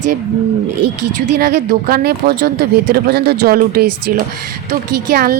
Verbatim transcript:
যে এই কিছুদিন আগে দোকানে পর্যন্ত ভেতরে পর্যন্ত জল উঠে এসেছিলো। তো কী কী আনলাম